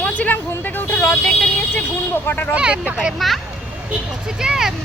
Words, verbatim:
বলছিলাম ঘুম থেকে উঠে রথ দেখতে নিয়ে এসেছে, গুনবো কটা রথ দেখতে পাই। মা হচ্ছে যে